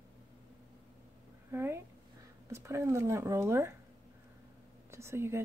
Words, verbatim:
Alright, let's put it in the lint roller just so you guys